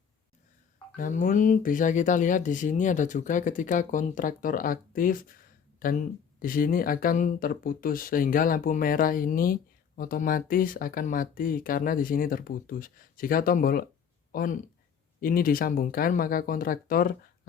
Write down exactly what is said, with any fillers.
Namun bisa kita lihat di sini ada juga ketika kontraktor aktif dan di sini akan terputus, sehingga lampu merah ini otomatis akan mati karena di sini terputus. Jika tombol on ini disambungkan, maka kontraktor